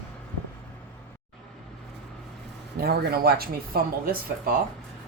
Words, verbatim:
Now we're going to watch me fumble this football.